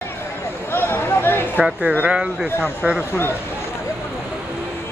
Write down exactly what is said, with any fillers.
Catedral de San Pedro Sula.